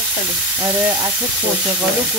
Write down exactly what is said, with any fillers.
خیلی. آره عطر پرتقال و